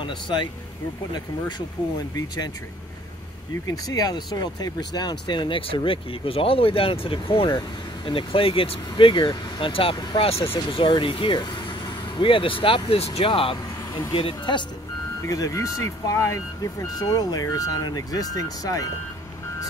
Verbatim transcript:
on a site. We were putting a commercial pool in beach entry. You can see how the soil tapers down standing next to Ricky. It goes all the way down into the corner, and the clay gets bigger on top of process that was already here. We had to stop this job and get it tested, because if you see five different soil layers on an existing site,